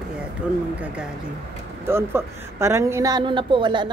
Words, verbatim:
Kaya doon manggagaling. Doon po, parang inaano na po, wala na.